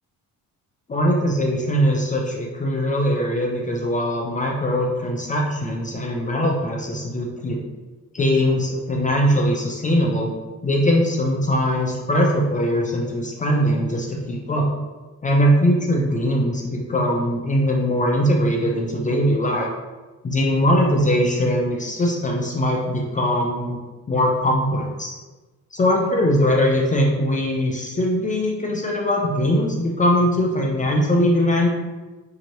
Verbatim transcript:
Monetization is such a crucial area because while microtransactions and battle passes do keep games financially sustainable, they can sometimes pressure players into spending just to keep up. And if future games become even more integrated into daily life, the monetization systems might become more complex. So I'm curious whether you think we should be concerned about games becoming too financially demanding.